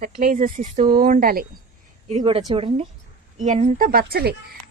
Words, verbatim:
Fertilisers ఇస్తూ ఉండాలి. ఇది కూడా చూడండి ఎంత బచ్చలి,